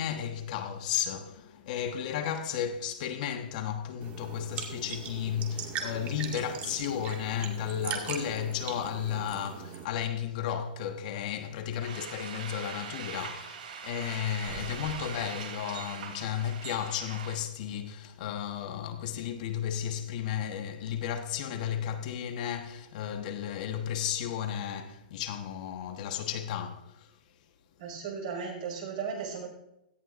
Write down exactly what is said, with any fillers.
è il caos. E le ragazze sperimentano appunto questa specie di eh, liberazione dal collegio alla, alla Hanging Rock, che è praticamente stare in mezzo alla natura, e, ed è molto bello. Cioè, a me piacciono questi, uh, questi libri dove si esprime liberazione dalle catene uh, del, e l'oppressione, diciamo, della società. Assolutamente, assolutamente, siamo